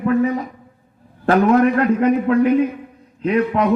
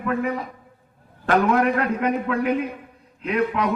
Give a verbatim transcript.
पडलेला, तलवार एका ठिकाणी पडलेली, हे पाहून